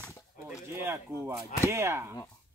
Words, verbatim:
Oh yeah, kuah, yeah.